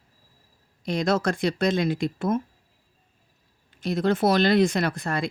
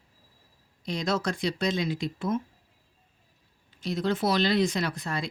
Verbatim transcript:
ఏదో ఒకరు చెప్పారులేండి టిప్పు. ఇది కూడా ఫోన్లోనే చూసాను ఒకసారి.